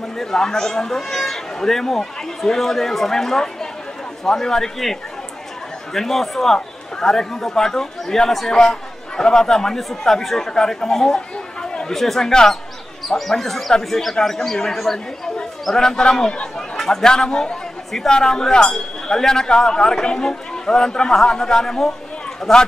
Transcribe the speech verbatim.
मंदिर रामनगर నందు ఉదయము సూర్యోదయ సమయంలో స్వామివారికి జన్మోత్సవ కార్యక్రమంతో పాటు ఉయ్యాల సేవ తర్వాత మన్యసూక్త అభిషేక కార్యక్రమము విశేషంగా పంచసూక్త అభిషేక కార్యక్రమం నిర్వహించబడింది. తదనంతరము మధ్యాహ్నము సీతారాముల కళ్యాణ కార్యక్రమము, తదనంతరం మహా అన్నదానము, తదా